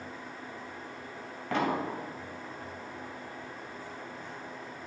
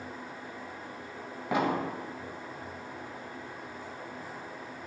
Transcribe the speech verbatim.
(no speech)